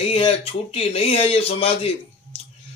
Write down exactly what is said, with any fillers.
नहीं है, छूटी नहीं है ये समाधि।